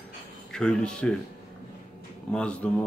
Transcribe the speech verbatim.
köylüsü, mazlumu